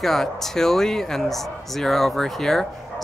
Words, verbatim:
Got Tilly and Zero over here.